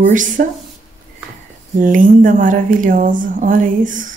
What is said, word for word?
Ursa, linda, maravilhosa, olha isso.